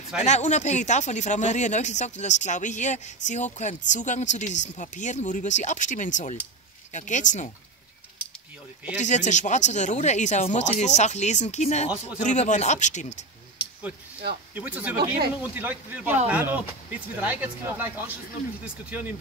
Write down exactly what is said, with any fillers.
Nein, unabhängig davon, die Frau Maria Nöchel sagt, und das glaube ich ihr, sie hat keinen Zugang zu diesen Papieren, worüber sie abstimmen soll. Ja, geht's noch? Ob das jetzt ein Schwarz oder Roter ist, aber man muss die Sache lesen können, worüber man abstimmt. Gut, ja. Ich wollte es übergeben okay. und die Leute, die ja. Jetzt mit rein, jetzt können wir vielleicht anschließend noch ein bisschen diskutieren.